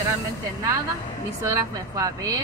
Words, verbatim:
Realmente nada, mi suegra me fue a ver.